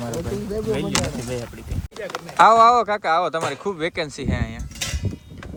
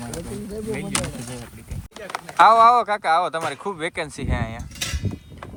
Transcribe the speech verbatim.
આવો આવો કાકા આવો, તમારી ખૂબ વેકેન્સી છે અહીંયા.